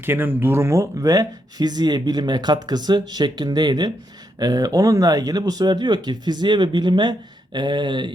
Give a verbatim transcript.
ülkenin durumu ve fiziğe, bilime katkısı şeklindeydi. Ee, onunla ilgili bu sefer diyor ki fiziğe ve bilime e,